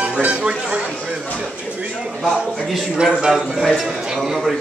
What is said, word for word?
But I guess you read about it in the paper. Nobody